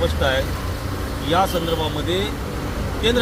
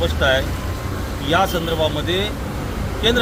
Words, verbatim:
स्पष्ट आहे. या संदर्भामध्ये